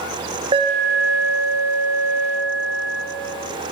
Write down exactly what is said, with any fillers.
(no speech)